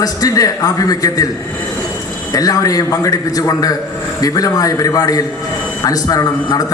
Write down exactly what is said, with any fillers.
ട്രസ്റ്റിന്റെ ആഭിമുഖ്യത്തിൽ എല്ലാവരെയും പങ്കെടുപ്പിച്ചുകൊണ്ട് വിപുലമായ പരിപാടിയിൽ അനുസ്മരണം നടത്താൻ